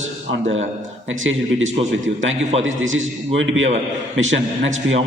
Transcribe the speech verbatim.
on the next stage will be disclosed with you. Thank you for this. This is going to be our mission. Next, we have